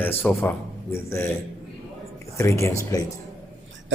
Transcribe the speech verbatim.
uh, so far with uh, three games played.